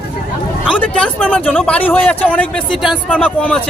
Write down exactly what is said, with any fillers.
আমাদের ট্রান্সফরমার জন্য বাড়ি হয়ে যাচ্ছে অনেক বেশি, ট্রান্সফরমার কম আছে।